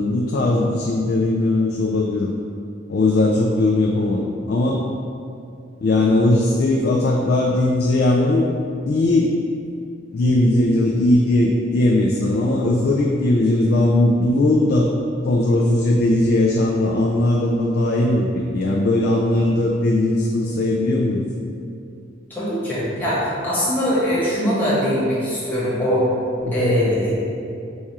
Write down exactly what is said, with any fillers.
Bu tarz biçimleri görmüş olabilirim. O yüzden çok yorum yapamam. Ama yani o histerik ataklar deyince yani bu iyi diyebileceğimiz ya da iyi diye, diyemeyiz sanırım ama öforik diyebileceğimiz daha mutluluğun da kontrolsüzce delice yaşandığı anlardan daha iyi mi peki? Yani böyle anlarda dediğin sınıf sayabiliyor muyuz? Tabii ki. Ya aslında e, şuna da değinmek istiyorum. O e,